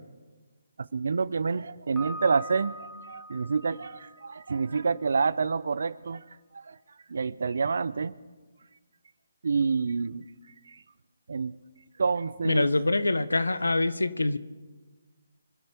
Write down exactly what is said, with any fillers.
Asumiendo que, men, que miente la C, significa, significa que la A está en lo correcto y ahí está el diamante. Y entonces... Mira, se supone que la caja A dice que el